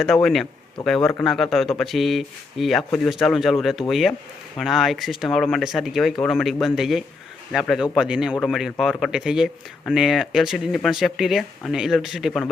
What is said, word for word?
રહેતા હોય ને તો કંઈ વર્ક ના કરતા હોય તો પછી એ આખો દિવસ ચાલુ ચાલુ રહેતું હોય. પણ આ એક સિસ્ટમ આપણા માટે સારી કહેવાય કે ઓટોમેટિક બંધ થઈ જાય, એટલે આપણે કંઈ ઉપાધિ નહીં, ઓટોમેટિક પાવર કટ થઈ જાય અને એલસીડીની પણ સેફ્ટી રહે અને ઇલેક્ટ્રિસિટી પણ